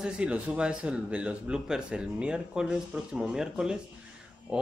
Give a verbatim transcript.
sé si lo suba eso de los bloopers el miércoles, próximo miércoles.